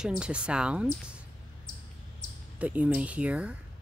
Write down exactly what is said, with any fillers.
to sounds that you may hear.